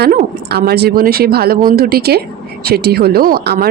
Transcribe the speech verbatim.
জানো আমার জীবনে সেই ভালো বন্ধুটিকে, সেটি হলো আমার